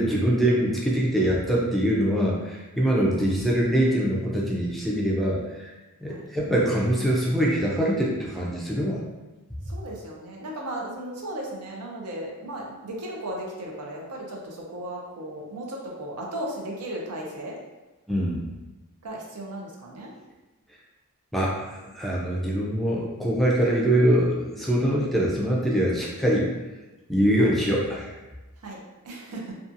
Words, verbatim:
自分で見つけてきてやったっていうのは、今のデジタルネイティブの子たちにしてみれば、やっぱり可能性はすごい開かれてるって感じするわ。そうですよね。なんかまあ、そのそうですね。なので、まあ、できる子はできてるから、やっぱりちょっとそこは、こう、もうちょっとこう、後押しできる体制うん。が必要なんですかね。まあ、あの、自分も後輩からいろいろ相談を受けたら、そのあたりはしっかり言うようにしよう。はい。